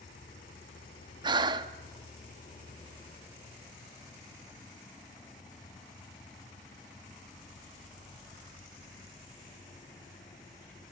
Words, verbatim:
(no speech)